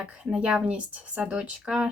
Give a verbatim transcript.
наявність садочка,